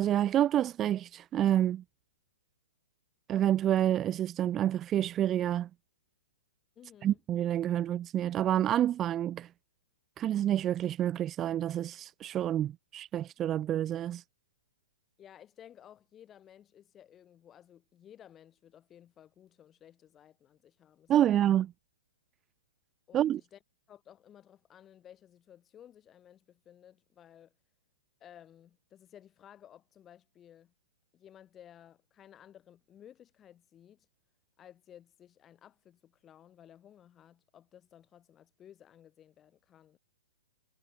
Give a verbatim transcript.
Ja, ich glaube, du hast recht. Ähm, eventuell ist es dann einfach viel schwieriger, zu Mhm. ändern, wie dein Gehirn funktioniert. Aber am Anfang kann es nicht wirklich möglich sein, dass es schon schlecht oder böse ist. Ja, ich denke auch, jeder Mensch ist ja irgendwo, also jeder Mensch wird auf jeden Fall gute und schlechte Seiten an sich haben. Das Oh ist ja ja. Oh, Und ich denke, es kommt auch immer darauf an, in welcher Situation sich ein Mensch befindet, weil ähm, das ist ja die Frage, ob zum Beispiel jemand, der keine andere Möglichkeit sieht, als jetzt sich einen Apfel zu klauen, weil er Hunger hat, ob das dann trotzdem als böse angesehen werden kann.